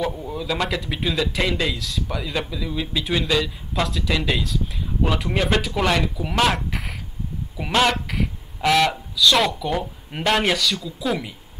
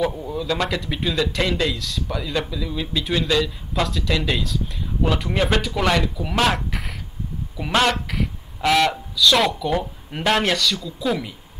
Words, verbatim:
the market between the ten days, the, between the past ten days. Unatumia vertical line kumark kumark uh, soko ndani ya siku kumi.